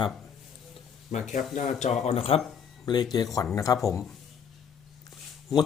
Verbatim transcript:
ครับมาแคปหน้าจอเอานะครับเลขเจ๊ขวัญนะครับผมงวด